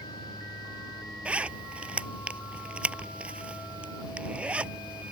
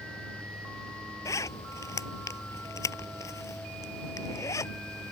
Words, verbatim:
(no speech)